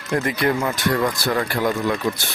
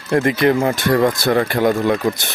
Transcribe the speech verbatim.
এদিকে মাঠে বাচ্চারা খেলাধুলা করছে।